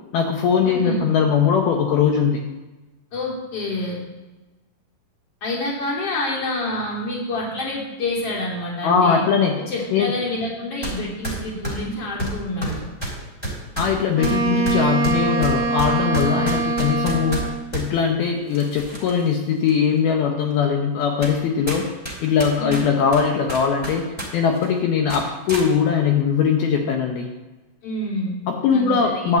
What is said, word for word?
నాకు ఫోను చేసిన సందర్భం గూడా ఒక ఒక రోజుంది. ఓకే. అయినా కానీ ఆయన మీకు అట్లనే చేసాడన్నమాట. ఆ! అంటే అట్లనే. చెప్పినా నేను గాని వినకుండా ఈ బెట్టింగ్ వీటి గురించి ఆడుతూ ఉన్నాడు. ఆ! ఇట్లా బెట్టింగ్ గురించి ఆడుతూనే ఉన్నాడు. ఆడడం వల్ల ఆయనకి కనీసం ఎట్లా అంటే ఇగ చెప్పుకోలేని స్థితి, ఏం జేయాలో అర్థం కాలేని ఆ పరిస్థితిలో ఇట్లా ఇట్లా కావాలి, ఇట్లా కావాలంటే నేను అప్పటికి నేను అప్పుడు గూడా ఆయనకి వివరించే చెప్పానండి. హ్మ్. అప్పుడు గూడా అంతే అది. మా